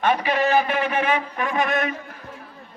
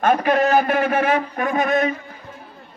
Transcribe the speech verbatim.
আজকের এই আন্দোলন কোনোভাবেই